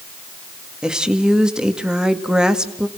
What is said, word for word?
If she used a dried grass blade,